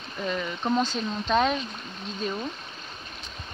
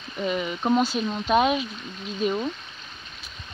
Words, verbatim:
euh, commencer le montage vidéo.